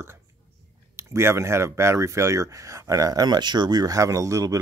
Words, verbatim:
We haven't had a battery failure, and I, I'm not sure. We were having a little bit